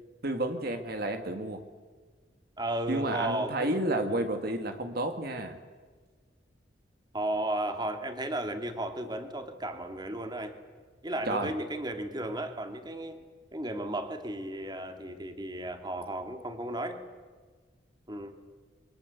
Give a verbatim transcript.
tư vấn cho em hay là em tự mua? Ừ, Nhưng mà anh họ thấy là whey protein là không tốt nha. họ họ em thấy là gần như họ tư vấn cho tất cả mọi người luôn đó anh. Với lại đối với Trời, những cái người bình thường á, còn những cái cái người mà mập á thì à, thì thì thì họ họ cũng không không nói. Ừ.